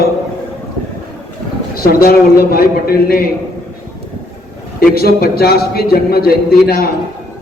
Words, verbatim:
સરદાર વલ્લભભાઈ પટેલને એકસો પચાસમી જન્મ જયંતિના